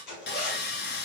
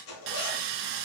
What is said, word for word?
(no speech)